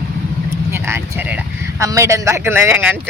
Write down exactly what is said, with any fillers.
ഞാൻ കാണിച്ചു തരാം. അമ്മയുടെ എന്താക്കുന്നത് ഞാൻ കാണിച്ചു